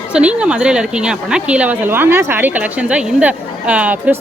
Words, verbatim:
So நீங்கள் மதுரையில் இருக்கீங்க அப்படின்னா கீழவாசல் வாங்க. சாரீ கலெக்ஷன்ஸாக இந்த கிறிஸ்